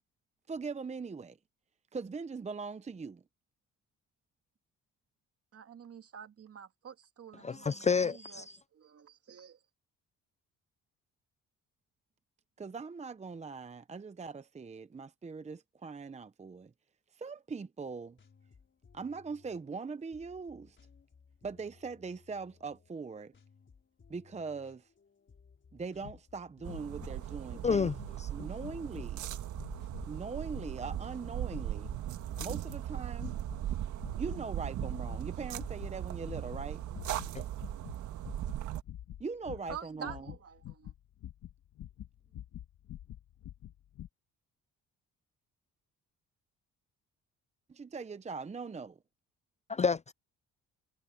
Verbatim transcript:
Forgive them anyway, because vengeance belongs to you. My enemy shall be my footstool. In That's it. Because I'm not going to lie. I just got to say it. My spirit is crying out for it. Some people, I'm not going to say want to be used, but they set themselves up for it because they don't stop doing what they're doing. Mm. Knowingly, knowingly or unknowingly, most of the time, you know right from wrong. Your parents tell you that when you're little, right? You know right from wrong. You tell your child, no, no. That's